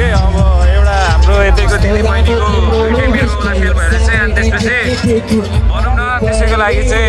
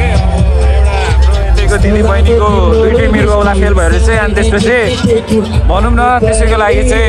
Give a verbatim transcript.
दिदी बहिनीको दुई दुई बिरुवा फेल भएर चाहिँ अनि त्यसपछि भनौँ न त्यसैको लागि चाहिँ